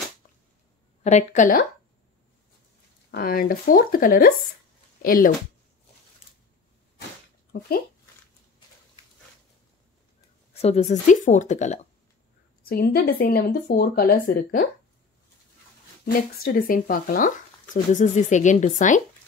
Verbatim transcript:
red color, and fourth color is yellow. Okay. So this is the fourth color. So in the design la vandu four colors irukku. Next design paakalam. So this is the second design.